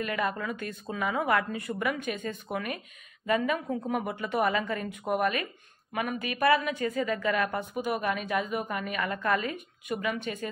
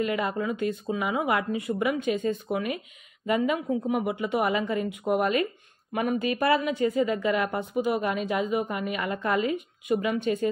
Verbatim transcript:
జిల్లేడు ఆకులను తీసుకున్నాను. వాటిని శుభ్రం చేసేసుకొని గంధం కుంకుమ బొట్లతో అలంకరించుకోవాలి. మనం దీపారాధన చేసే దగ్గర పసుపుతో కానీ జాజితో కానీ అలకాలి, శుభ్రం చేసే